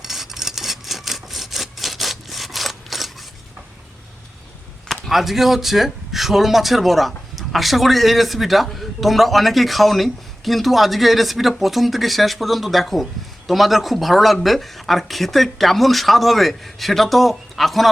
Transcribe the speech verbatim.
আজকে হচ্ছে শোল মাছের বড়া। আশা করি এই রেসিপিটা তোমরা অনেকেই খাওনি, কিন্তু আজকে এই রেসিপিটা প্রথম থেকে শেষ পর্যন্ত দেখো, তোমাদের খুব ভালো লাগবে। আর খেতে কেমন স্বাদ হবে সেটা তো এখন